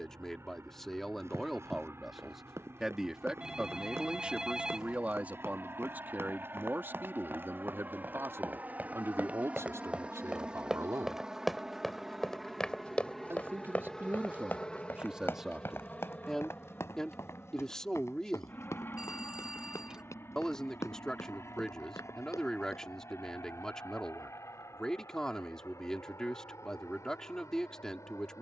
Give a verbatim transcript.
made by the sail and oil-powered vessels had the effect of enabling shippers to realize upon the goods carried more speedily than would have been possible under the old system of sail power alone. "I think it is beautiful," she said softly, and, and it is so real. As well as in the construction of bridges and other erections demanding much metalwork, great economies will be introduced by the reduction of the extent to which